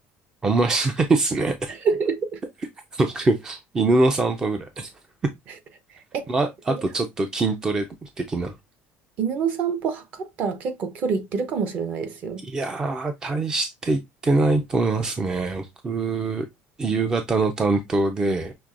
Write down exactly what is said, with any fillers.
あんましないですね。僕、犬の散歩ぐらい。え、まあ、あとちょっと筋トレ的な。犬の散歩測ったら結構距離いってるかもしれないですよ。いやー、大して行ってないと思いますね。僕、夕方の担当で、